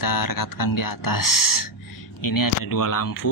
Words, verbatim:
kita rekatkan di atas. Ini ada dua lampu